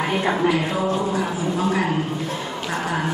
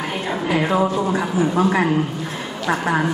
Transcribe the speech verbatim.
ให้กับนายโรจน์ผู้บังคับหมู่ป้องกันปราบปราม